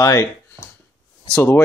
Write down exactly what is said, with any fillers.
All right. So the way